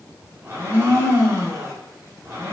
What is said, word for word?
(no speech)